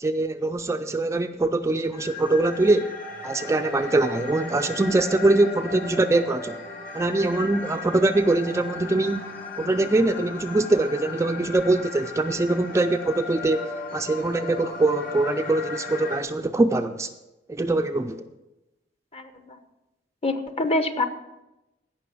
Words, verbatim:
যে রহস্য আছে সেগুলোকে আমি ফটো তুলি এবং সেই ফটোগুলো তুলে আর সেটা এনে বাড়িতে লাগাই এবং সবসময় চেষ্টা করি যে ফটোতে কিছুটা বের করার জন্য। মানে আমি এমন ফটোগ্রাফি করি যেটার মধ্যে তুমি ফটো দেখলেই না তুমি কিছু বুঝতে পারবে যে আমি তোমাকে কিছুটা বলতে চাইছি। আমি সেইরকম টাইপের ফটো তুলতে বা সেইরকম টাইপের কোনো পৌরাণিক কোনো জিনিসপত্র গায়ের সময় খুব ভালোবাসি। একটু তোমাকে বলতে এটা তো বেশ ভালো।